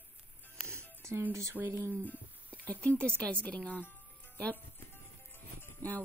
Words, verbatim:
So I'm just waiting. I think this guy's getting on. Yep. Now